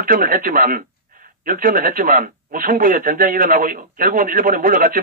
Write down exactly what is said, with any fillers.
역전을 했지만 역전을 했지만 무승부의 전쟁이 일어나고 결국은 일본에 물러갔지만